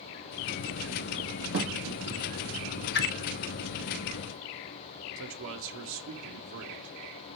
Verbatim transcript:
Such was her sweeping verdict.